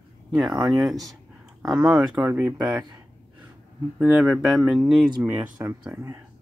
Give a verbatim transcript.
Yeah, audience, I'm always going to be back whenever Batman needs me or something.